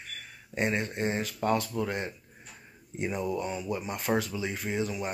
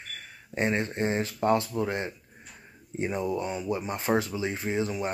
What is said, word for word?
And it's, and it's possible that, you know, um, what my first belief is and what